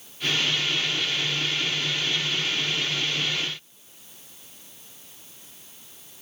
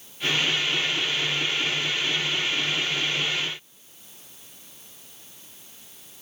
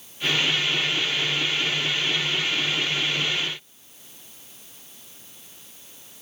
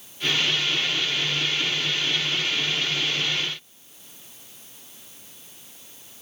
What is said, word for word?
(no speech)